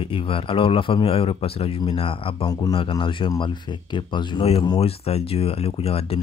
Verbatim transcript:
Ivar. Alors la famille a repasser la Jumina à Bangouna, Gana, Joël Malfait, qui est pas Noye Moïse, c'est-à-dire, allez,